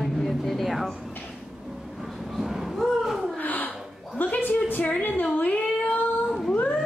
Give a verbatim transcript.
New video. Look at you turning the wheel. Woo!